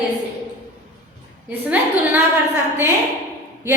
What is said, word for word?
जिसमें तुलना कर सकते हैं